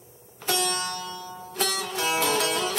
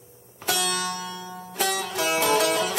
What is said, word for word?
(no speech)